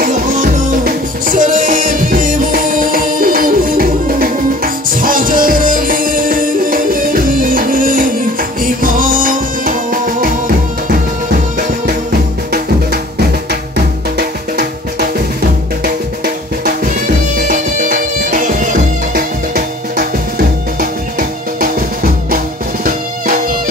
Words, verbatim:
(no speech)